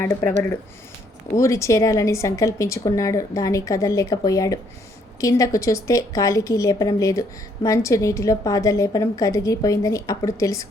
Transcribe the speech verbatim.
నాడు ప్రవరుడు ఊరి చేరాలని సంకల్పించుకున్నాడు. దాని కదలలేకపోయాడు. కిందకు చూస్తే కాలికి లేపనం లేదు. మంచు నీటిలో పాదలేపనం కరిగిపోయిందని అప్పుడు తెలుసు.